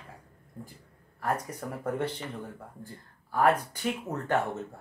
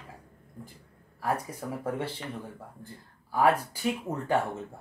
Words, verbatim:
आज के समय परिवेश चेंज हो गई बा, आज ठीक उल्टा हो गई बा।